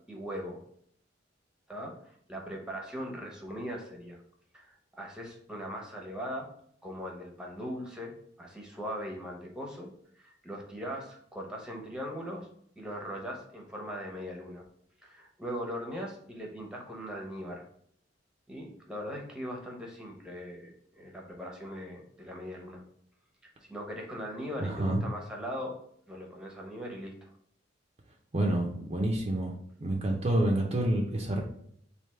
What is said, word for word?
y huevo. ¿Tá? La preparación resumida sería: haces una masa elevada, como el del pan dulce, así suave y mantecoso, lo estirás, cortás en triángulos y lo enrollás en forma de media luna. Luego lo horneás y le pintás con un almíbar. Y la verdad es que es bastante simple eh, la preparación de, de la media luna. Si no querés con almíbar y te gusta más salado, no le pones almíbar y listo. Bueno, buenísimo. Me encantó, me encantó el, esa